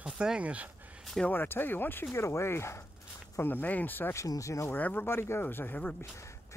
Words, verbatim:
thing is, you know what I tell you, once you get away from the main sections, you know, where everybody goes, every